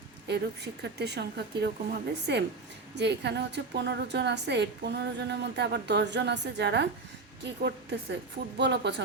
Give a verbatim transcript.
এরূপ শিক্ষার্থীর সংখ্যা কীরকম হবে? সেম, যে এখানে হচ্ছে পনেরো জন আছে, এই পনেরো জনের মধ্যে আবার দশ জন আছে যারা কি করতেছে, ফুটবলও পছন্দ